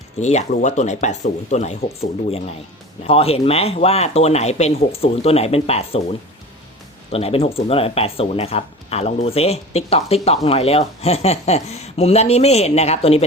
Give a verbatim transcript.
ทีนี้อยากรู้ว่าตัวไหนแปดสิบตัวไหนหกสิบดูยังไงนะพอเห็นไหมว่าตัวไหนเป็นหกสิบตัวไหนเป็นแปดสิบตัวไหนเป็นหกสิบตัวไหนเป็นแปดสิบนะครับอ่ะลองดูซิ TikTok TikTok หน่อยเร็ว มุมด้านนี้ไม่เห็นนะครับตัวนี้เป็น